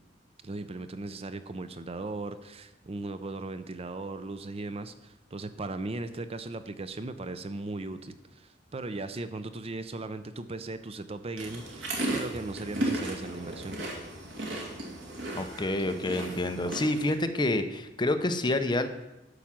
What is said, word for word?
los implementos necesarios como el soldador, un otro ventilador, luces y demás. Entonces, para mí en este caso la aplicación me parece muy útil. Pero ya si de pronto tú tienes solamente tu P C, tu setup de gaming, creo que no sería necesaria esa inversión. Ok, ok, entiendo. Sí, fíjate que creo que sí haría